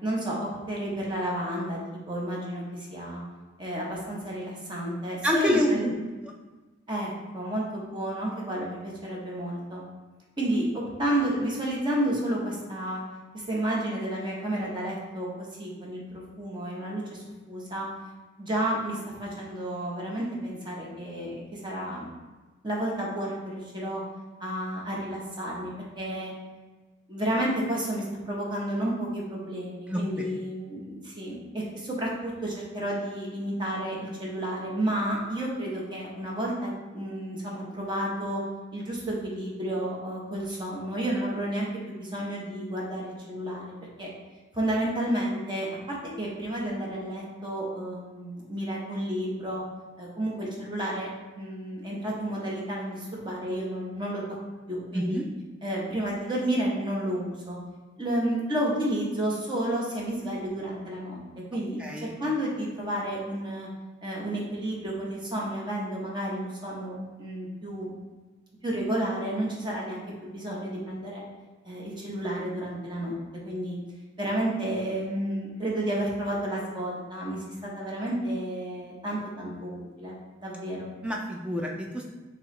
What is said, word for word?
Non so, cocktail per la lavanda, tipo immagino che sia, ehm, abbastanza rilassante. Anche Sì, se l'eucalipto. ecco, molto buono, anche quello mi piacerebbe molto. Quindi optando visualizzando solo questa questa immagine della mia camera da letto così, con il profumo e una luce soffusa, già mi sta facendo veramente pensare che che sarà la volta buona che riuscirò a a rilassarmi, perché veramente questo mi sta provocando non pochi problemi, Capi quindi sì. E soprattutto cercherò di limitare il cellulare, ma io credo che una volta, mhmm, insomma trovato il giusto equilibrio, uhm, col sonno, io non avrò neanche più bisogno di guardare il cellulare, perché fondamentalmente, a parte che prima di andare a letto, uhm, mi leggo un libro, ehm, comunque il cellulare, mhmm, entrato in modalità non disturbare io non non lo tocco più, quindi, Mh-mh. ehm, prima di dormire non lo uso. L mhmm, lo utilizzo solo se mi sveglio durante la notte, quindi Okay. cercando di trovare un ehm, un equilibrio con il sonno e avendo magari un sonno, mhmm, più più regolare, non ci sarà neanche più bisogno di prendere, ehm, il cellulare durante la notte. Quindi veramente, mhmm, credo di aver trovato la svolta. Mi sei stata veramente tanto, tanto utile, davvero. Ma figurati, tu s